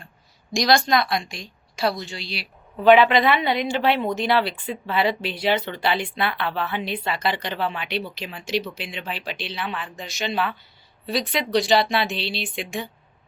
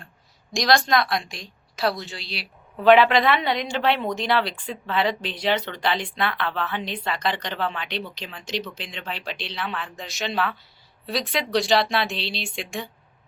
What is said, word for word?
દિવસના અંતે થવું જોઈએ। વડાપ્રધાન નરેન્દ્રભાઈ મોદીના વિકસિત ભારત બે હજાર સુડતાલીસના આહ્વાનને સાકાર કરવા માટે મુખ્યમંત્રી ભૂપેન્દ્રભાઈ પટેલના માર્ગદર્શનમાં વિકસિત ગુજરાતના ધ્યેયને સિદ્ધ